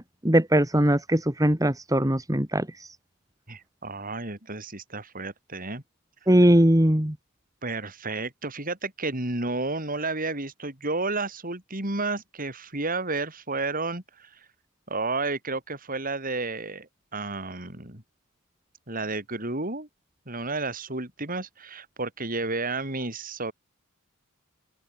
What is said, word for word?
de personas que sufren trastornos mentales. Ay, entonces sí está fuerte, ¿eh? Sí. Perfecto. Fíjate que no, no la había visto. Yo las últimas que fui a ver fueron, ay, creo que fue la de, am, la de Gru, la- una de las últimas, porque llevé a mis